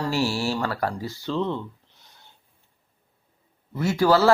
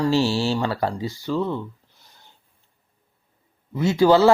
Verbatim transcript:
మనకు అందిస్తూ వీటి వల్ల